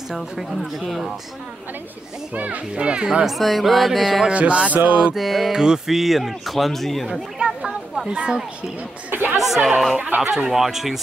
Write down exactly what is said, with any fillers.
So freaking cute. So cute. They just like lie there, relax just so all day. Goofy and clumsy and. It's so cute. So after watching